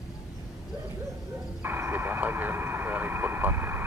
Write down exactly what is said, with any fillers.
Tidak banyak dari pun